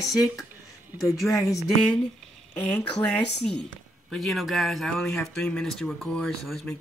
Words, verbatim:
Classic, The Dragon's Den, and Class C. But you know guys, I only have three minutes to record, so let's make